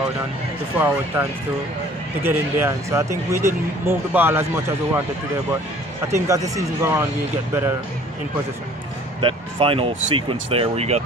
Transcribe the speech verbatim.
and the forward times to, to get in behind. So I think we didn't move the ball as much as we wanted today, but I think as the season goes on, we get better in possession. That final sequence there where you got